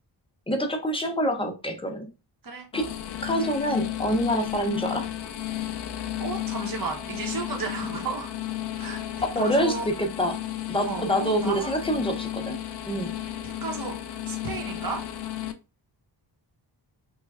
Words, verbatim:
이것도 조금 쉬운 걸로 가볼게, 그러면. 그래. 피카소는 어느 나라 사람인 줄 알아? 어? 잠시만. 이게 쉬운 문제라고? 어, 어려울 피카소. 수도 있겠다. 나, 어. 나도 근데 나도 생각해본 적 없었거든. 음. 피카소 스페인인가?